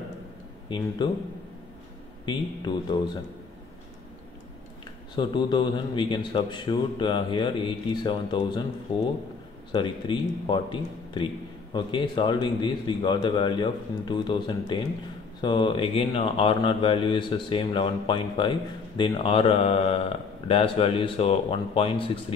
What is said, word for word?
into P two thousand. So two thousand we can substitute uh, here eighty-seven thousand four sorry three forty-three. Okay, solving this we got the value of in two thousand ten. So again uh, R naught value is the same eleven point five, then R uh, dash value is uh, one point six three.